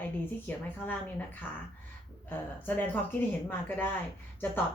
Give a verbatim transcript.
ไอ ดี ที่เขียนไว้ข้างล่างนี้นะคะแสดงความคิดเห็นมาก็ได้จะตอบ